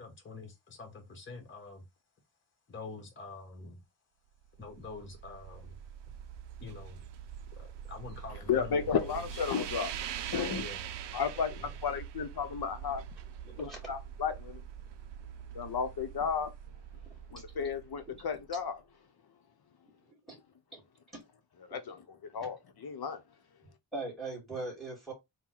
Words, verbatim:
up twenty something percent of those um th- those um you know I wouldn't call them. Yeah, they got a lot of federal jobs. Yeah. I was like, that's why they been talking about how black women that lost their jobs when the feds went to cutting jobs. Yeah, that junk gonna get hard. You ain't lying. Hey, hey, but if uh,